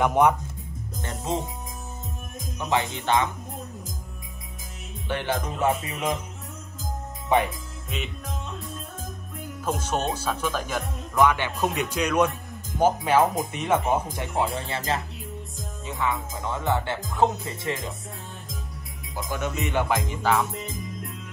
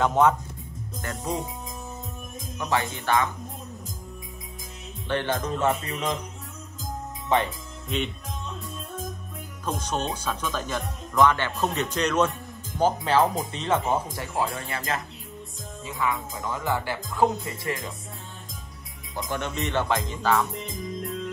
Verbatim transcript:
năm oát, đèn vu, con bảy nghìn tám trăm. Đây là đuôi loa Pioneer bảy nghìn, thông số sản xuất tại Nhật, loa đẹp không điểm chê luôn, móp méo một tí là có, không tránh khỏi đâu anh em nha. Nhưng hàng phải nói là đẹp không thể chê được. Còn con âm ly là bảy nghìn tám trăm.